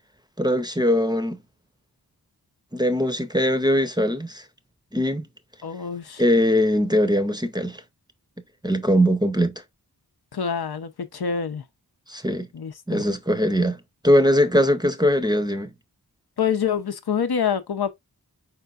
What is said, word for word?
producción de música y audiovisuales y Uy, eh, en teoría musical, el combo completo. claro, qué chévere. Sí, eso Listo. escogería. ¿Tú en ese caso qué escogerías? Dime. Pues yo escogería como